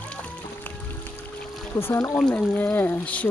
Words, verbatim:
우선 오면은